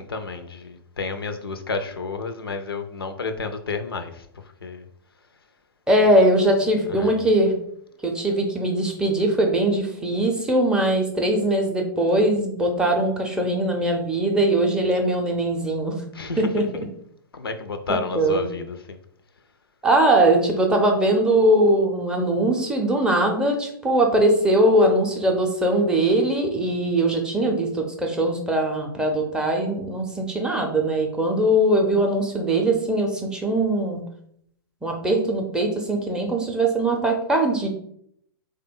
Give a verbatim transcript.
também. De... Tenho minhas duas cachorras, mas eu não pretendo ter mais, porque. É, eu já tive uma É. que, que eu tive que me despedir, foi bem difícil, mas três meses depois botaram um cachorrinho na minha vida e hoje ele é meu nenenzinho. Como é que botaram na sua Então, vida, assim? ah, tipo, eu tava vendo um anúncio e do nada, tipo, apareceu o anúncio de adoção dele e eu já tinha visto outros cachorros para para adotar e não senti nada, né? E quando eu vi o anúncio dele, assim, eu senti um, um aperto no peito, assim, que nem como se eu estivesse num ataque cardíaco.